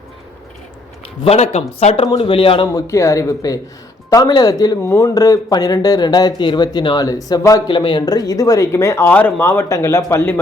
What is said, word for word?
வணக்கம். சற்று முன் வெளியான முக்கிய அறிவிப்பு. தமிழகத்தில் மூன்று பன்னிரெண்டு ரெண்டாயிரத்தி இருபத்தி நாலு செவ்வாய்க்கிழமை அன்று இதுவரைக்குமே ஆறு மாவட்டங்களில் பள்ளி